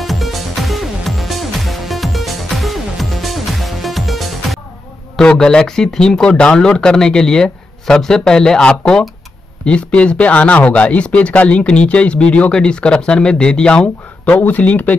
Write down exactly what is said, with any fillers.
तो Galaxy theme को download करने के लिए सबसे पहले आपको इस पेज पे आना होगा। इस पेज का लिंक नीचे इस वीडियो के डिस्क्रिप्शन में दे दिया हूं, तो उस लिंक पे